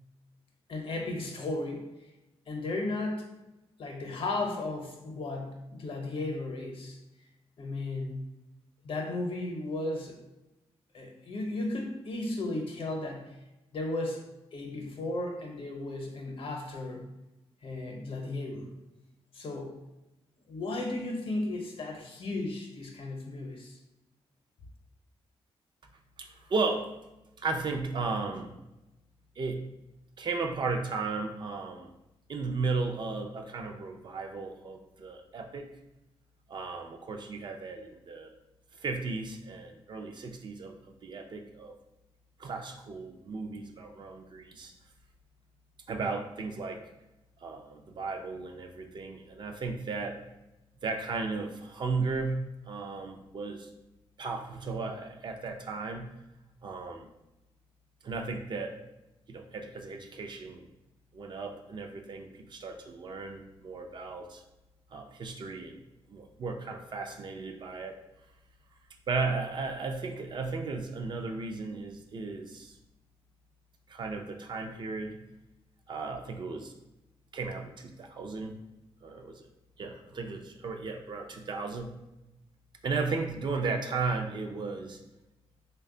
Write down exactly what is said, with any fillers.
an epic story, and they're not like the half of what Gladiator is. I mean, that movie was uh, you you could easily tell that there was a before and there was an after uh, Gladiator. So why do you think it's that huge? These kind of movies. Well, I think um, it came apart in time um, in the middle of a kind of revival of the epic. Um, of course, you had that in the fifties and early sixties of, of the epic of classical movies about Rome, Greece, about things like uh, the Bible and everything. And I think that that kind of hunger um, was palpable at that time. Um, and I think that, you know, ed- as education went up and everything, people start to learn more about um, history and more, more kind of fascinated by it. But I, I, I think I think there's another reason is is kind of the time period. Uh, I think it was came out in two thousand, or was it? Yeah, I think it's or, yeah around two thousand. And I think during that time it was